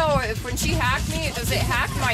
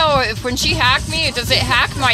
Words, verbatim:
So if when she hacked me, does it hack my